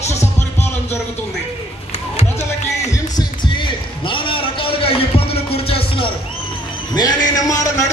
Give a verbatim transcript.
రాక్షస పరిపాలన జరుగుతుంది. ప్రజలకి హింసించి నానా రకాలుగా ఇబ్బందులు గురి చేస్తున్నారు. నేను ఈ మాట